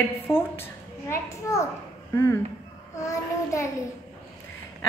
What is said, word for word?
Red Fort. Red Fort. Hmm. Uh, New Delhi.